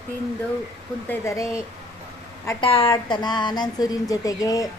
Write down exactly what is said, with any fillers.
ತಿಂದು ಕುಂತಿದ್ದಾರೆ, ಆಟ ಆಡ್ತಾನ ಆನಂದ್ ಸೂರಿನ್ ಜೊತೆಗೆ.